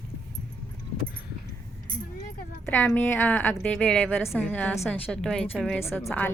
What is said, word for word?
तर आम्ही अगदी वेळेवर सन सनसेट व्हायच्या वेळेसच आले.